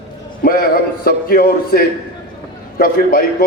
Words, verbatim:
मैं हम सबकी ओर से कफिल भाई को